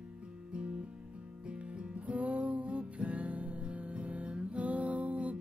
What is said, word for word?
Open